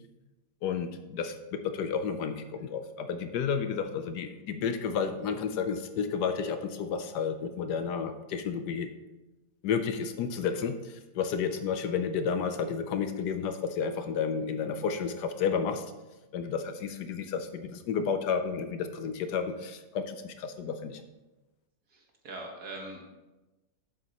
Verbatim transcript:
Und das gibt natürlich auch noch mal 'n Kick obendrauf. Aber die Bilder, wie gesagt, also die die Bildgewalt man kann sagen, es ist bildgewaltig ab und zu, was halt mit moderner Technologie möglich ist umzusetzen. Du hast ja dir zum Beispiel, wenn du dir damals halt diese Comics gelesen hast, was du einfach in deinem in deiner Vorstellungskraft selber machst, wenn du das halt siehst, wie die sich das wie die das umgebaut haben und wie das präsentiert haben, kommt schon ziemlich krass rüber, finde ich. Ja, ähm